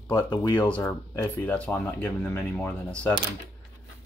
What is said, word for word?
but the wheels are iffy. That's why I'm not giving them any more than a seven.